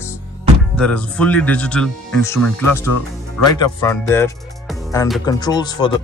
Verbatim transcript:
There is a fully digital instrument cluster right up front there, and the controls for the